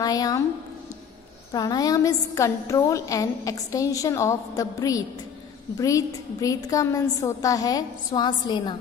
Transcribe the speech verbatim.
Pranayam. Pranayam is control and extension of the breath. Breathe, breathe का means होता है श्वास लेना.